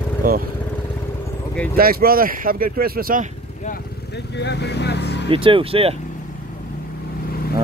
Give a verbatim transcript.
Oh. Okay, Joe. Thanks, brother. Have a good Christmas, huh? Yeah. Thank you very much. You too. See ya.